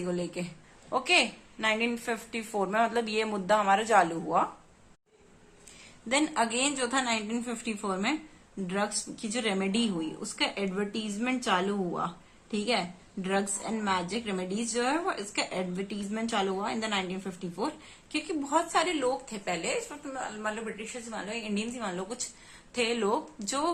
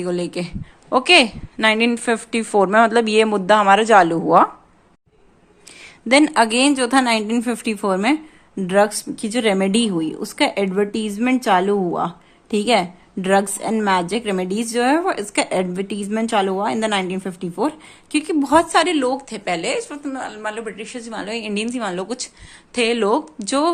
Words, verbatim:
को लेके। Okay, nineteen fifty four में मतलब ये मुद्दा हमारा चालू हुआ। देन अगेन जो था नाइनटीन फिफ्टी फोर में ड्रग्स की जो रेमेडी हुई उसका एडवर्टीजमेंट चालू हुआ। ठीक है, ड्रग्स एंड मैजिक रेमेडीज जो है वो इसका एडवर्टीजमेंट चालू हुआ in the nineteen fifty four, क्योंकि बहुत सारे लोग थे पहले इस वक्त, मान लो ब्रिटिशर्स मान लो, इंडियंस ही मान लो, कुछ थे लोग जो